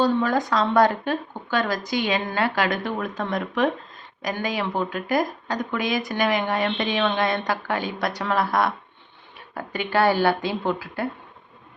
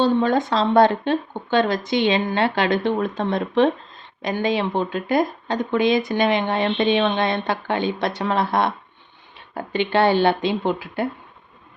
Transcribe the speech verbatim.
எப்போதும் போல் சாம்பாருக்கு குக்கர் வச்சு எண்ணெய், கடுகு, உளுத்தம்பருப்பு, வெந்தயம் போட்டுட்டு அது கூடயே சின்ன வெங்காயம், பெரிய வெங்காயம், தக்காளி, பச்சை மிளகாய், கத்திரிக்காய் எல்லாத்தையும் போட்டுட்டு